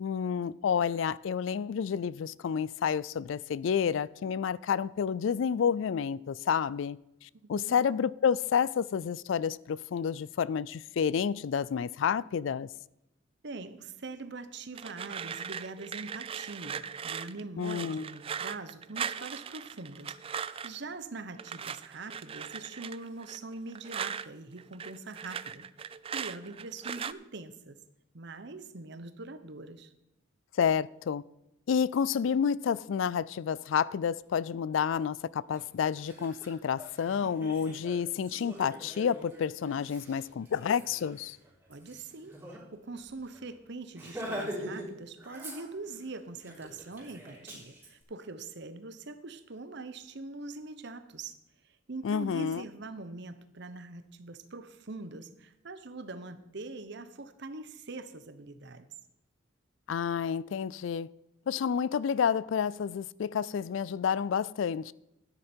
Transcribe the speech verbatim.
Hum, olha, eu lembro de livros como Ensaio sobre a Cegueira que me marcaram pelo desenvolvimento, sabe? O cérebro processa essas histórias profundas de forma diferente das mais rápidas? Bem, o cérebro ativa áreas ligadas à empatia e à memória de Hum, longo prazo com histórias profundas. Já as narrativas rápidas estimulam emoção imediata e recompensa rápida, criando impressões intensas, mas menos duradouras. certo. E consumir muitas narrativas rápidas pode mudar a nossa capacidade de concentração ou de sentir empatia por personagens mais complexos? Pode sim. O consumo frequente de histórias rápidas pode reduzir a concentração e a empatia, porque o cérebro se acostuma a estímulos imediatos. Então, Uhum. reservar momento para narrativas profundas ajuda a manter e a fortalecer essas habilidades. Ah, entendi. Poxa, muito obrigada por essas explicações, me ajudaram bastante.